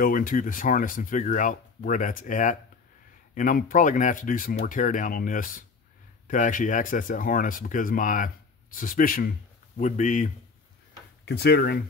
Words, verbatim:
go into this harness and figure out where that's at. And I'm probably gonna have to do some more tear down on this to actually access that harness, because my suspicion would be, considering